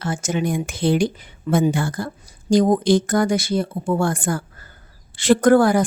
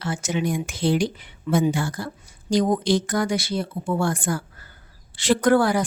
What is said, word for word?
ಆಚರಣೆ ಅಂತ ಹೇಳಿ ಬಂದಾಗ ನೀವು ಏಕಾದಶಿಯ ಉಪವಾಸ ಶುಕ್ರವಾರ